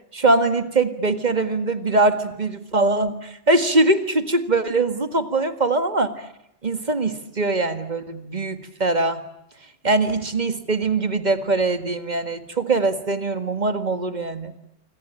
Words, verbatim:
Şu an hani tek bekar evimde bir artı bir falan. Ha, şirin küçük böyle hızlı toplanıyor falan ama insan istiyor yani böyle büyük ferah. Yani içini istediğim gibi dekore edeyim yani. Çok hevesleniyorum. Umarım olur yani.